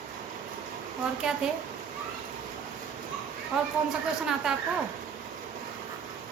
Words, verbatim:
और क्या थे, और कौन सा क्वेश्चन आता है आपको?